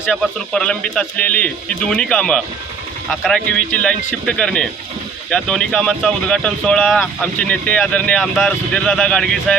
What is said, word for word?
वर्षापासून प्रलंबित असलेली ही दोन्ही कामं अकरा केवीची लाईन शिफ्ट करणे, या दोन्ही कामांचा उद्घाटन सोहळा आमचे नेते आदरणीय आमदार सुधीरदादा गाडगे साहेब